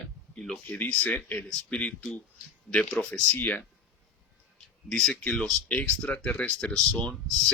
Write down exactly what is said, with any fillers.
y lo que dice el espíritu de profecía, dice que los extraterrestres son